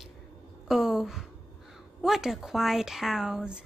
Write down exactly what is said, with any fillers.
Oh, what a quiet house!